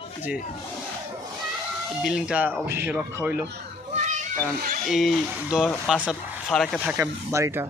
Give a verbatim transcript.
যে বিল্ডিংটা অবশেষে রক্ষা হইল, কারণ এই দশ পাঁচ হাত ফারাকে থাকা বাড়িটা